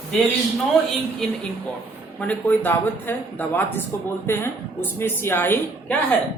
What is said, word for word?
there is no ink in inkpot, माने कोई दावत है, दावत जिसको बोलते हैं, उसमें स्याही क्या है,